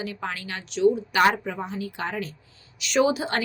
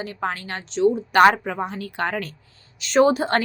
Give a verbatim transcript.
અને પાણીના જોરદાર પ્રવાહને કારણે શોધ અને